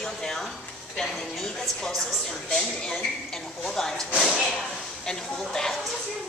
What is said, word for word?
Heel down, bend the knee that's closest and bend in and hold on to it and hold that.